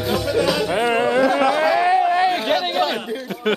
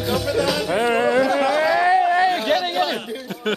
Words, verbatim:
Hey, hey, hey, get it, get it.